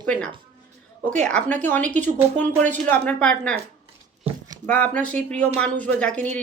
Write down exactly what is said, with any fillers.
Open up. ওকে, আপনাকে অনেক কিছু গোপন করেছিল আপনার পার্টনার বা আপনার সেই প্রিয় মানুষ বা যাকে নিয়ে